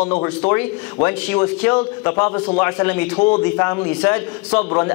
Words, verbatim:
know her story. When she was killed, the Prophet ﷺ, he told the family, he said, Sabran